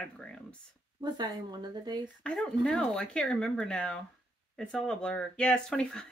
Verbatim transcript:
five grams. Was that in one of the days? I don't know. I can't remember now. It's all a blur. Yeah, it's twenty-five.